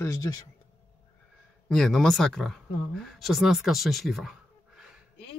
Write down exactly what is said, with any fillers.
sześćdziesiąt. Nie, no masakra. No. szesnastka szczęśliwa.